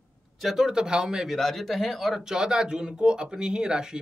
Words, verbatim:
चतुर्थ भाव में विराजित हैं और चौदह जून को अपनी ही राशि